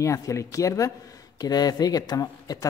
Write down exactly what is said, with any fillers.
hacia la izquierda, quiere decir que estamos, esta